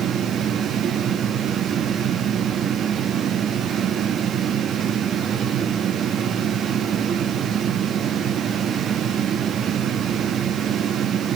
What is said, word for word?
(no speech)